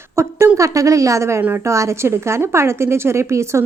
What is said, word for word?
ഒട്ടും കട്ടകളില്ലാതെ വേണം കേട്ടോ അരച്ചെടുക്കാൻ. പഴത്തിൻ്റെ ചെറിയ പീസൊന്നും